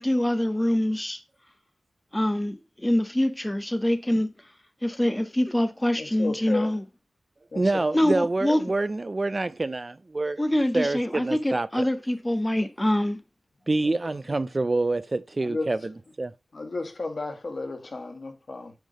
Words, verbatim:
do other rooms um, in the future, so they can, if they if people have questions, okay. you know. No, no, no we're we'll, we're we're not gonna. We're we're gonna disable. I think it, other people might um be uncomfortable with it too, just, Kevin. So I'll just come back a later time, no problem.